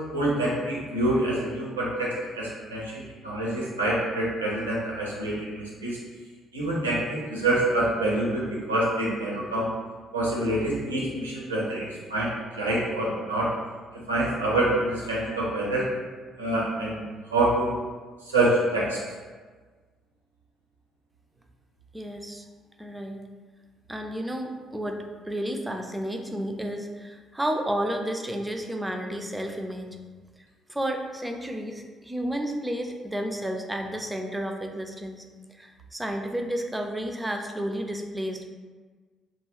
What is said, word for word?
Old Bank viewed as a new but text as potential technologies, higher credit rather than the isolated mysteries. Even negative results are valuable because they narrow down possibilities. Each mission, whether it's find life or not, refines our understanding of weather uh, and how to search text. Yes, right. And you know what really fascinates me is how all of this changes humanity's self image. For centuries, humans placed themselves at the center of existence. Scientific discoveries have slowly displaced